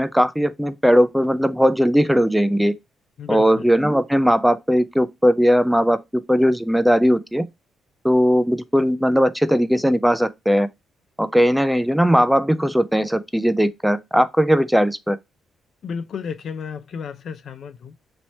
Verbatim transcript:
में काफ़ी अपने पैरों पर मतलब बहुत जल्दी खड़े हो जाएँगे और बिल्कुल। जो है ना वो अपने माँ-बाप पे के ऊपर या माँ-बाप के ऊपर जो ज़िम्मेदारी होती है, तो बिल्कुल मतलब अच्छे तरीके से निभा सकते हैं और कहीं न कहीं जो है ना माँ-बाप भी खुश होते हैं ये सब चीज़ें देखकर। आपका क्या विचार है इस पर? बिल्कुल, देखिए मैं आपकी बात से सहमत हूँ